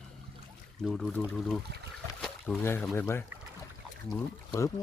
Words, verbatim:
ดูดูดูดูดูดูง่ายครับเห็นไหมปึ๊บ